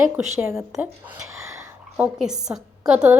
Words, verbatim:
ಖುಷಿಯಾಗುತ್ತೆ. ಓಕೆ, ಸಖತ್ ಅಂದರೆ